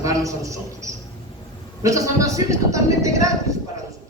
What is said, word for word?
para nosotros. Nuestra salvación es totalmente gratis para nosotros.